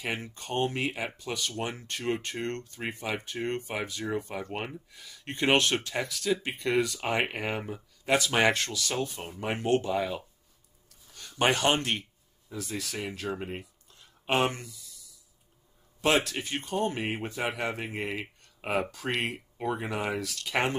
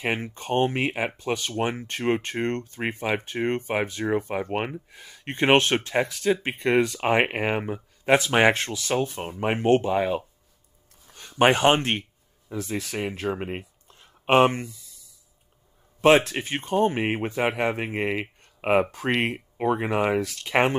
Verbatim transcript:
can call me at plus one two oh two, three five two, five oh five one. You can also text it because I am, that's my actual cell phone, my mobile, my Handy, as they say in Germany. Um, but if you call me without having a uh, pre-organized calendar,